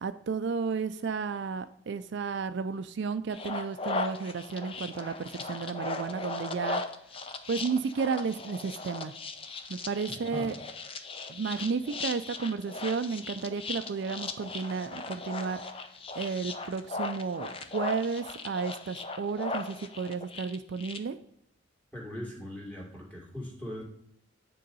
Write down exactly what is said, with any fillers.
a toda esa, esa revolución que ha tenido esta nueva generación en cuanto a la percepción de la marihuana, donde ya pues ni siquiera les, les es tema. Me parece magnífica esta conversación, me encantaría que la pudiéramos continu- continuar el próximo jueves a estas horas, no sé si podrías estar disponible. Segurísimo, Lilia, porque justo es